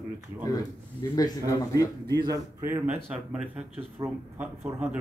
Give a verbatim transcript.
Evet. bin beş yüz gram. These are prayer mats are manufactured from four hundred